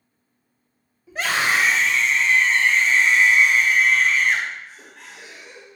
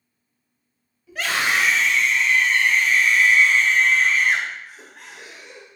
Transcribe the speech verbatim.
(no speech)